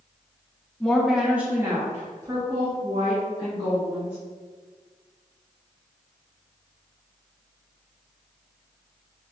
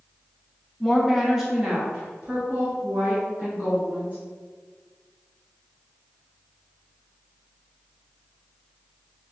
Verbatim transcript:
More banners went out, purple, white, and gold ones.